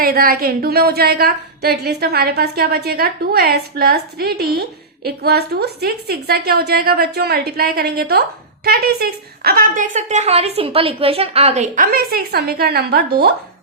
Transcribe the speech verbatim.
इधर आके इनटू में हो जाएगा, तो एटलीस्ट हमारे पास क्या बचेगा, to S plus three T equals to six, six क्या हो जाएगा बच्चों, मल्टीप्लाई करेंगे तो थर्टी सिक्स। अब आप देख सकते हैं हमारी सिंपल इक्वेशन आ गई। अब मैं इसे एक समीकरण नंबर दो